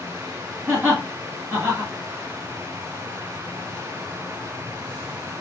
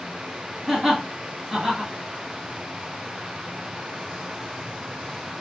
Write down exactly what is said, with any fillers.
(no speech)